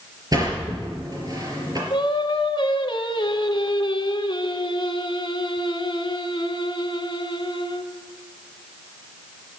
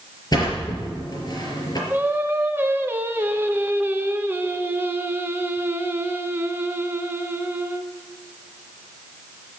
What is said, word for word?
(no speech)